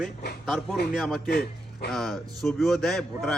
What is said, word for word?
তারপর উনি আমাকে ছবিও দেয় ভোটার